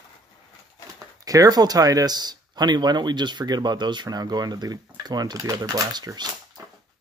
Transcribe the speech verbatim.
Careful, Titus. Honey, why don't we just forget about those for now? Go into the go into the other blasters.